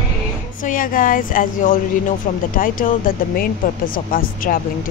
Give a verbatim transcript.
So yeah guys, as you already know from the title that the main purpose of us traveling to